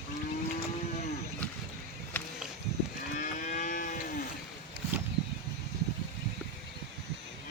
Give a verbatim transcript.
(no speech)